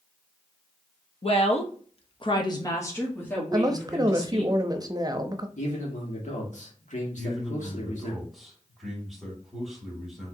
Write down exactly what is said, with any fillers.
Well, cried his master, without I waiting must for put him on to a few speak. ornaments now, because Even among adults, dreams that Even among closely resemble adults, dreams that closely resemble